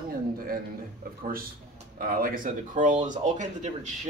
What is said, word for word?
And, and of course, uh, like I said, the Corolla is all kinds of different shit.